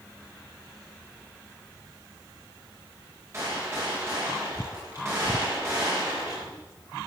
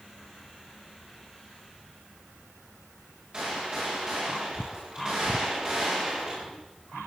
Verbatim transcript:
(no speech)